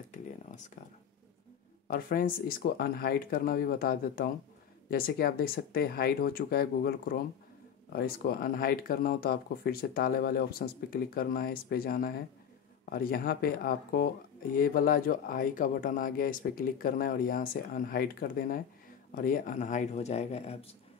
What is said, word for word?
के लिए नमस्कार। और फ्रेंड्स, इसको अनहाइड करना भी बता देता हूँ। जैसे कि आप देख सकते हैं हाइड हो चुका है गूगल क्रोम, और इसको अनहाइड करना हो तो आपको फिर से ताले वाले ऑप्शंस पे क्लिक करना है, इस पे जाना है और यहाँ पे आपको ये वाला जो आई का बटन आ गया इस पर क्लिक करना है और यहाँ से अनहाइड कर देना है और ये अनहाइड हो जाएगा ऐप्स।